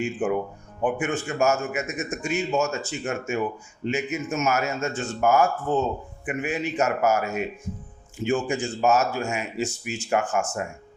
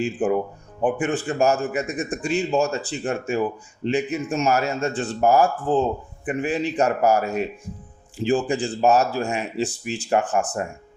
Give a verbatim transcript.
करो। और फिर उसके बाद वो कहते कि तकरीर बहुत अच्छी करते हो लेकिन तुम्हारे अंदर जज्बात वो कन्वे नहीं कर पा रहे, जो कि जज्बात जो हैं इस स्पीच का खासा है।